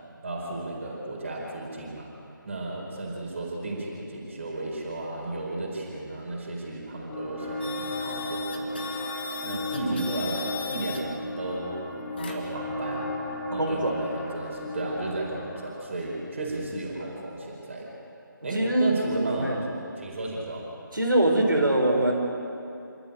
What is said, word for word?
要付那个国家租金嘛，那甚至说是定期的检修、维修啊、油的钱啊，那些其实他们都有相关的。那疫情过来一两年都没有航班，空转啊，真的是对啊，就是在空转，所以确实是有它的风险在的。其实那除了那，请说，请说。其实我是觉得我们